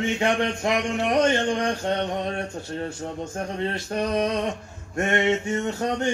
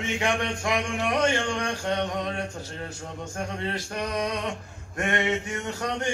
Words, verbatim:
Mikabel Chadonai Elohechem Haaretz Asher Yeshua B'Secha V'Yishta V'Eitimcha